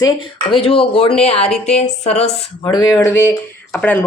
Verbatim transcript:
હવે જુઓ ગોળને આ રીતે સરસ હળવે હળવે આપણા